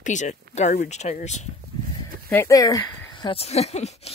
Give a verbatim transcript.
piece of garbage tires right there. That's